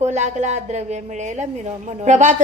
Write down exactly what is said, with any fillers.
लागला द्रव्य मिळेल. प्रभात